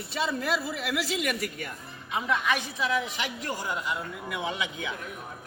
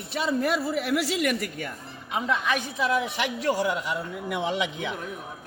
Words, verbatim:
চার মেয়র ভরে MAC lane থেকে আমরা আইসি তারা সাহায্য করার কারণে নেওয়ার লাগিয়া